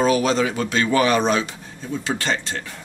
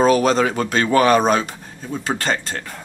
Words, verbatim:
or whether it would be wire rope, it would protect it.